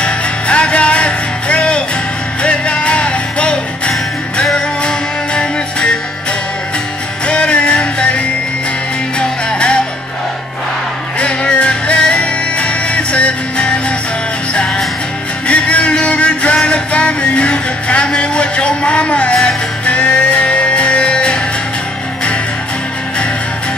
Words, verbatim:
I got some grub, they got a boat. They're gonna let me skip aboard. But in they ain't gonna have a every day sitting in the sunshine. If you're looking, trying to find me, you can find me with your mama at the bed.